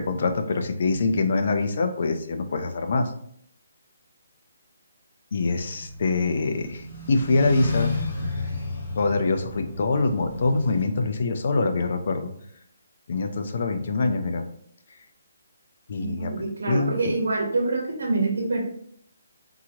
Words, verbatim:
contrata, pero si te dicen que no en la visa, pues ya no puedes hacer más. Y este, y fui a la visa, todo nervioso, fui, todos los, mo- todos los movimientos los hice yo solo, ahora que yo recuerdo. Tenía tan solo veintiún años, mira, y Ujú, y claro, apliqué. porque igual yo creo que también es divertido